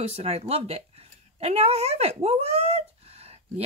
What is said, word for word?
and I loved it. And now I have it. Well, what?